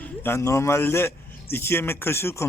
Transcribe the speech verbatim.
Yani normalde iki yemek kaşığı